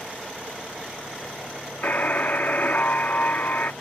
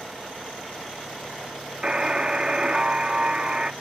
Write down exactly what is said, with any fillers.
(no speech)